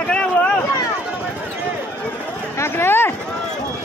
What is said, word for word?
क्या करे